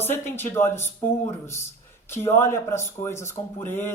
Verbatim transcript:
você tem tido olhos puros, que olha para as coisas com pureza,